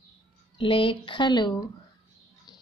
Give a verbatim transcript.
లేఖలు